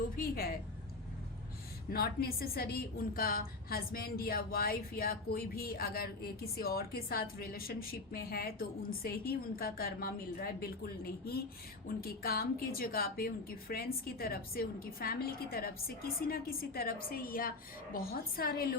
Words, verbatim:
जो भी है, नॉट नेसेसरी उनका हस्बैंड या वाइफ या कोई भी अगर किसी और के साथ रिलेशनशिप में है तो उनसे ही उनका कर्मा मिल रहा है, बिल्कुल नहीं। उनके काम की जगह पे, उनकी फ्रेंड्स की तरफ से, उनकी फैमिली की तरफ से, किसी ना किसी तरफ से, या बहुत सारे लोग